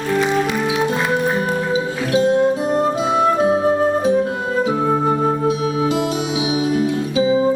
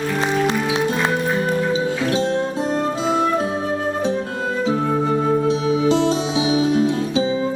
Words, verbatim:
(no speech)